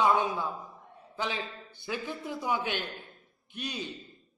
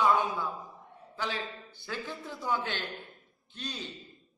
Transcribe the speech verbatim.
উদাহরণ দাও, তাহলে সেক্ষেত্রে তোমাকে কি